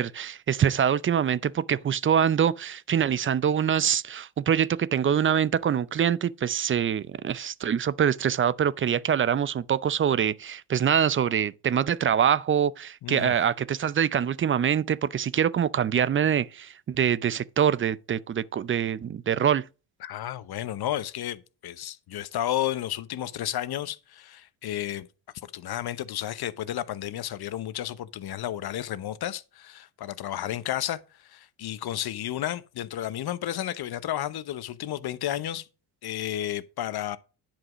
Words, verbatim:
estresado últimamente porque justo ando finalizando unas, un proyecto que tengo de una venta con un cliente y pues eh, estoy súper estresado, pero quería que habláramos un poco sobre, pues nada, sobre temas de trabajo, que, Mm, a, a qué te estás dedicando últimamente, porque sí quiero como cambiarme de, de, de sector, de, de, de, co- de, de rol. Ah, bueno, no, es que pues yo he estado en los últimos tres años, eh, afortunadamente tú sabes que después de la pandemia se abrieron muchas oportunidades laborales remotas para trabajar en casa y conseguí una dentro de la misma empresa en la que venía trabajando desde los últimos veinte años, eh, para